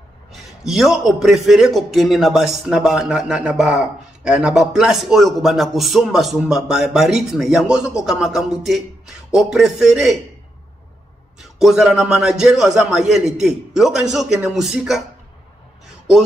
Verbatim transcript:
Yo o préféré ko kene na ba na ba na na ba na ba place oyo ko bana ko somba somba ba, ba rythme yango zo ko kamakambu te. O préféré kozala na manager oza mayele te. Yo kanso kene musika